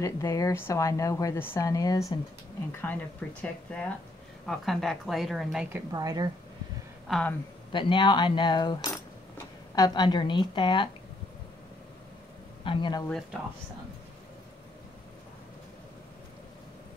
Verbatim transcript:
it there so I know where the sun is and, and kind of protect that. I'll come back later and make it brighter. Um, but now I know up underneath that, I'm going to lift off some.